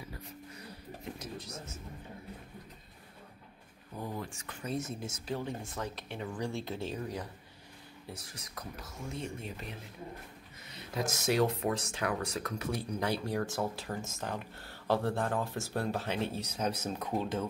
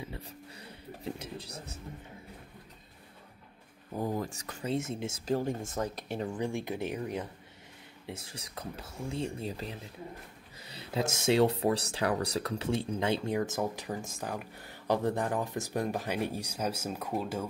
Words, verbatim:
kind of vintage is this? Oh, it's crazy. This building is like in a really good area. It's just completely abandoned. That's Salesforce Tower. It's a complete nightmare. It's all turnstile. Although that office building behind it used to have some cool dope